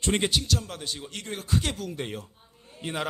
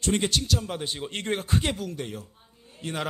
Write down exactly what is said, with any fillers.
주님께 칭찬받으시고 이 교회가 크게 부흥돼요. 이 나라